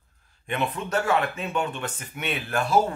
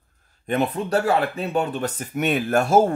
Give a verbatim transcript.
هي المفروض دبليو على اتنين برضو، بس في ميل لا هو